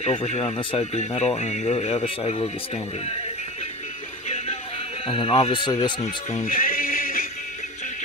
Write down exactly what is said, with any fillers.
Over here on this side be metal, and then the other side will be standard. And then obviously this needs cleaned.